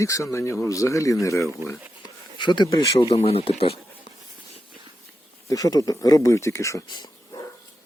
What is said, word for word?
Ніксон на нього взагалі не реагує. Що ти прийшов до мене тепер? Ти що тут робив тільки що?